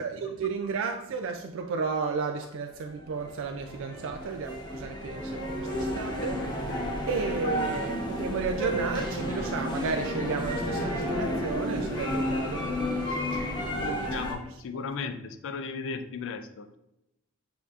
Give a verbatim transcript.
Io ti ringrazio, adesso proporrò la destinazione di Ponza alla mia fidanzata, vediamo cosa ne pensa quest'estate e potremo riaggiornarci, chi lo sa, magari scegliamo la stessa destinazione. Spero. Sicuramente, spero di vederti presto.